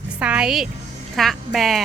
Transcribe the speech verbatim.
ไซส์คะแบร์